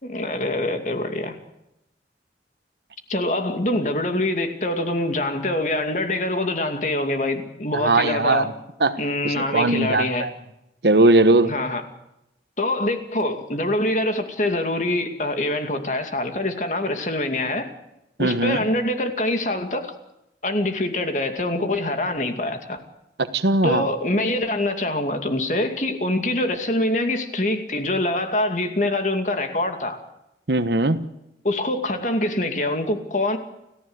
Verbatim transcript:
अरे अरे अरे बढ़िया। चलो अब तुम डब्ल्यू डब्ल्यू ई देखते हो तो तुम जानते होगे, अंडरटेकर को तो जानते ही होगे भाई। बहुत हाँ ही ज्यादा यार। हम्म, उसे नामी कौन नहीं खिलाड़ी है। जानता। जरूर जरूर। हाँ हाँ। तो देखो, डब्ल्यू डब्ल्यू का जो सबसे जरूरी इवेंट होता है साल का, जिसका नाम रेसलमेनिया है, उस हम्म पे हम्म। अंडरटेकर कई साल तक अनडिफीटेड गए थे, उनको कोई हरा नहीं पाया था। अच्छा। तो मैं ये जानना चाहूंगा तुमसे कि उनकी जो रेसलमेनिया की स्ट्रीक थी, जो लगातार जीतने का जो उनका रिकॉर्ड था, हम्म हम्म। उसको खत्म किसने किया, उनको कौन